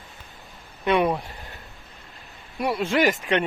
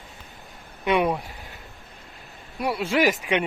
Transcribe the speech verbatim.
Вот. Ну, жесть, конечно.